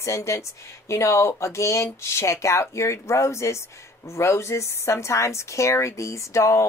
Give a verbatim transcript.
descendants. You know, again, check out your roses. Roses sometimes carry these dolls.